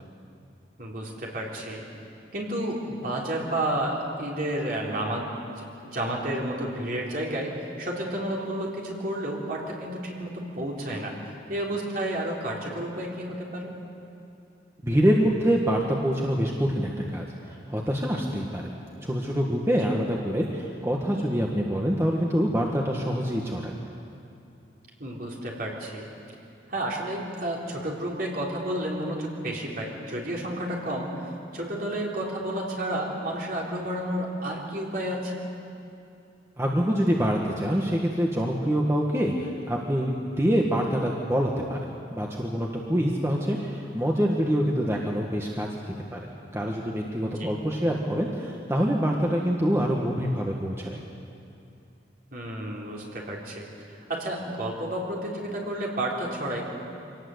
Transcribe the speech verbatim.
বুঝতে পারছি। কিন্তু বাজার বা ঈদের নামাজ জামাতের মতো ভিড়ের জায়গায় সচেতনতামূলক কিছু করলেও বার্তা কিন্তু ঠিকমতো পৌঁছায় না। এই অবস্থায় আরো কার্যকর উপায় কি হতে পারে? ভিড়ের মধ্যে বার্তা পৌঁছানো বেশ কঠিন একটা কাজ। হতাশা আসতেই পারে। ছোট ছোট গ্রুপে আলাদা করে কথা যদি আপনি বলেন তাহলে কিন্তু বার্তাটা সহজেই ছড়ায়। উম বুঝতে পারছি। হ্যাঁ, আসলে আ ছোট গ্রুপে কথা বললে মনোযোগ বেশি পায়। যদিও সংখ্যাটা কম, ছোট দলে কথা বলা ছাড়া মানুষের আগ্রহ বাড়ানোর আর কি উপায় আছে? আগ্রহ যদি বাড়াতে চান সেক্ষেত্রে জনপ্রিয় কাউকে আপনি দিয়ে বার্তাটা বলাতে পারেন, বা ছোট কোনো একটা কুইজ বা হচ্ছে মজার ভিডিও কিন্তু দেখানো বেশ কাজে দিতে পারে। কারো যদি ব্যক্তিগত জি। গল্প শেয়ার করেন তাহলে বার্তাটা কিন্তু আরো গভীরভাবে পৌঁছায়। হুম, বুঝতে পারছি। আচ্ছা, গল্প বা প্রতিযোগিতা করলে বার্তা ছড়ায়।